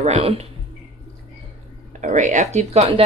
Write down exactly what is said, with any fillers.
around. All right, after you've gotten that